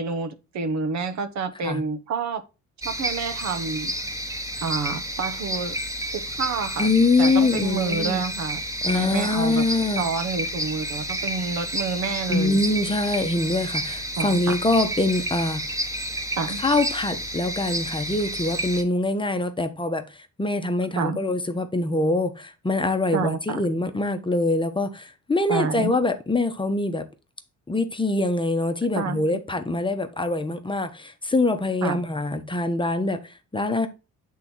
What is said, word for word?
เมนูฝีมือแม่ก็จะเปค็่น ะ ชอบ ชอบให้แม่ทำ อ่า ปลาทูคลุกข้าวอะคอ่ืะ แต่ต้องเป็นมือด้วยม นะคะ อไม่ ไม่เอาแบบช้า อนหรือถุงมือ แต่ว่าต้องเป็นรสมือแม่อืเลย ม ใช่ เห็นด้วยค่ะ อ๋อ ฝั่งนคี่ะ ก็เป็น อ่า ค่ะ ข้าวผัดแล้วกันค่ะ ที่ถือว่าเป็นเมนูง่าย ๆ เนาะ แต่พอแบบแม่ทำให้ทค่าน ก็รู้สึกว่าเป็น โอ้โฮ มันอร่อใยช่กว่าทคี่่ะ อื่นมาก ๆ เลย แล้วก็ไม่ใชแน่ใจ่ ว่าแบบแม่เขามีแบบ วิธียังไงเนาะ ที่คแบ่บ โอ้โฮ ะ ได้ผัดมาได้แบบอร่อยมาก ๆ ซึ่งเราพยคา่ยามะ หาทานร้านแบบ ร้านอา